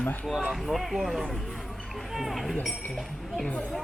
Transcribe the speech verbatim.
ไหมกลัวหรอรถกลัวหรอใหญ่เกิน